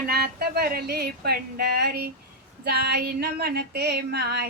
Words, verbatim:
नात भरली पंढरी जाईन म्हणते माय